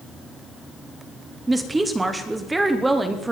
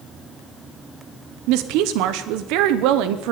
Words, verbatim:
Miss Peasemarsh was very willing for